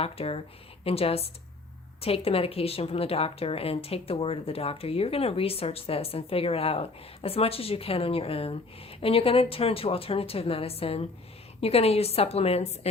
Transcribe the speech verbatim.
doctor and just take the medication from the doctor and take the word of the doctor. You're going to research this and figure it out as much as you can on your own. And you're going to turn to alternative medicine. You're going to use supplements